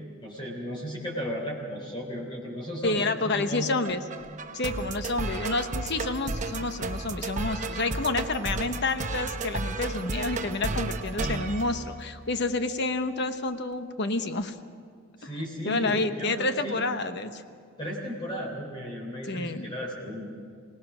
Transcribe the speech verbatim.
No sé, no sé si catalogarla como zombies, pero no son zombies. Sí, el apocalipsis zombies. Sí, como unos zombies. Unos, sí, son monstruos, son monstruos, unos zombies, son monstruos. O sea, hay como una enfermedad mental, entonces, que la gente de sus miedos y termina convirtiéndose en un monstruo. Y esa serie tiene un trasfondo buenísimo. Sí, sí. Yo la vi, tiene tres temporadas, de hecho. Tres temporadas, ¿no? Yo no me hice ni siquiera la segunda.